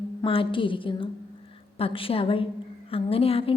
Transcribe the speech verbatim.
മാറ്റിയിരിക്കുന്നു. പക്ഷെ അവൾ അങ്ങനെ ആവേണ്ട